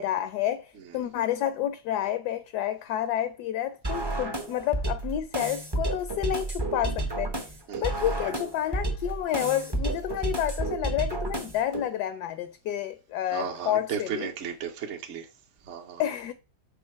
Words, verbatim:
रहा है, तुम्हारे साथ उठ रहा है, बैठ रहा है, खा रहा है, पी रहा है, तो तुम मतलब अपनी सेल्फ को तो उससे नहीं छुपा सकते। बट ठीक है, छुपाना क्यों है? और मुझे तुम्हारी बातों से लग रहा है कि तुम्हें डर लग रहा है मैरिज के थॉट से। डेफिनेटली डेफिनेटली हाँ हाँ